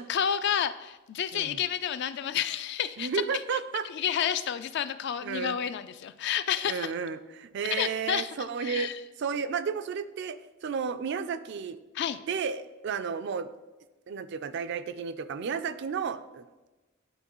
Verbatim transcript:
顔が全然イケメンでもなんでもない、うん、ちょっとひげ生やしたおじさんの顔、似顔絵なんですよ。うんうん、えー、そういうそういうまあでもそれってその宮崎で、はい、あのもうなんていうか大々的にというか宮崎の